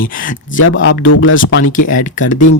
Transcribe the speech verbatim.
जब आप दो गिलास पानी के ऐड कर देंगे